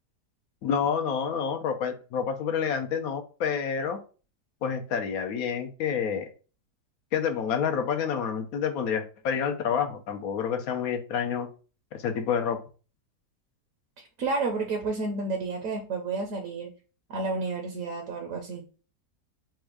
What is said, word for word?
No, no, no, ropa, ropa súper elegante no, pero pues estaría bien que, que te pongas la ropa que normalmente te pondrías para ir al trabajo. Tampoco creo que sea muy extraño ese tipo de ropa. Claro, porque pues entendería que después voy a salir a la universidad o algo así.